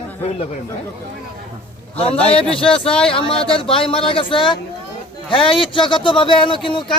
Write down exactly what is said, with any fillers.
আমরা এই বিষয়ে চাই, আমাদের ভাই মারা গেছে, হ্যাঁ ইচ্ছাগত ভাবে এনে কিন্তু